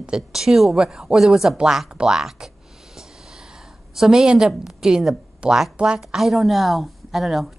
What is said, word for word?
the two, or, or there was a black black. So I may end up getting the black black. I don't know. I don't know.